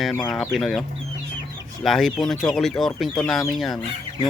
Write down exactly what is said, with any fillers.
Ayan mga kapinoy, oh. Lahi po ng chocolate Orpington namin yan. Yung